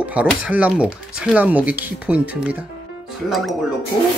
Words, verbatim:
바로 산란목, 산란목이 키포인트입니다. 산란목을 넣고